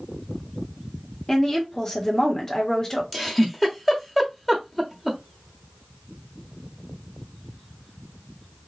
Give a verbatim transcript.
In the impulse of the moment, I rose to...